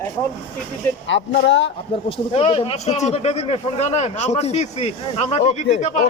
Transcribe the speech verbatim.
এখন টিটিতে আপনারা আপনার প্রশ্ন উত্তর দেন। সচিব আমাদের ডেজিগনেশন জানেন, আমরা টিসি আমরা টিকিট দিতে পারি